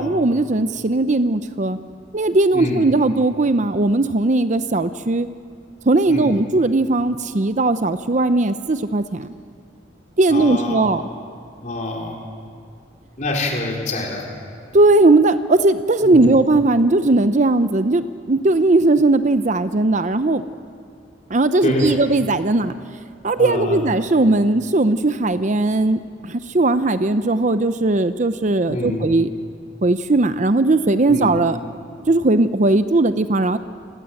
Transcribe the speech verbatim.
因为我们就只能骑那个电动车，那个电动车你知道多贵吗？我们从那个小区，从那一个我们住的地方骑到小区外面四十块钱，电动车哦。哦，那是窄的。对，我们在，而且但是你没有办法，你就只能这样子，你就你就硬生生的被宰，真的。然后，然后这是第一个被宰在哪？然后第二个被宰是我们是我们去海边，去完海边之后就是就是就回回去嘛，然后就随便找了，就是回回住的地方，然后